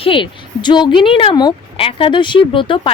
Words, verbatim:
যোগিনী নামক একাদশী ব্রত